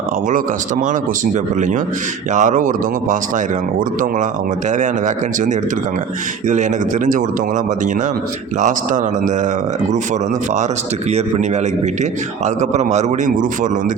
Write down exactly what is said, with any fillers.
அவ்வளோ கஷ்டமான கொஸ்டின் பேப்பர்லேயும் யாரோ ஒருத்தவங்க பாஸ் தான் இருக்காங்க. ஒருத்தவங்களாம் அவங்க தேவையான வேக்கன்சி வந்து எடுத்திருக்காங்க. இதில் எனக்கு தெரிஞ்ச ஒருத்தவங்களாம் பார்த்தீங்கன்னா லாஸ்ட்டாக நடந்த குரூப் ஃபோர் வந்து ஃபாரஸ்ட்டு கிளியர் பண்ணி வேலைக்கு போயிட்டு அதுக்கப்புறம் மறுபடியும் குரூப் ஃபோரில் வந்து